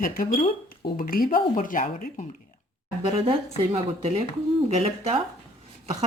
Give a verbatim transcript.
تبرد وبقلبها وبرجع اوريكم ليها. بردت زي ما قلت لكم، قلبتها